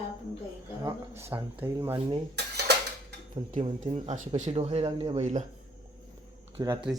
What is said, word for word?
आपण काही करा सांगता येईल मान्य, पण ते म्हणते असे कसे डोहायला लागले या बाईला की रात्री